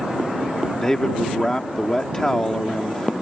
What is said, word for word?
David would wrap the wet towel around